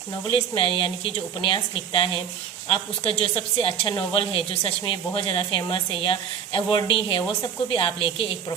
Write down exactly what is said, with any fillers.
novelist man यानी कि जो उपन्यास लिखता है, आप उसका जो सबसे अच्छा नॉवल है जो सच में बहुत ज़्यादा फेमस है या अवॉर्डी है, वो सबको भी आप लेके एक